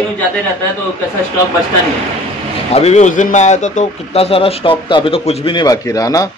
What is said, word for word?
जाते रहता है तो कैसा स्टॉक बचता नहीं है। अभी भी उस दिन मैं आया था तो कितना सारा स्टॉक था, अभी तो कुछ भी नहीं बाकी रहा ना।